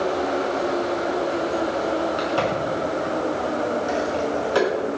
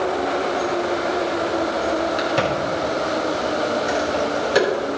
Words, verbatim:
(no speech)